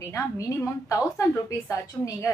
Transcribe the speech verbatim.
அப்படின்னா minimum thousand rupees ஆச்சும் நீங்க